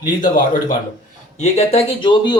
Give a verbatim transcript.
Leave the word body part लो। ये कहता है कि जो भी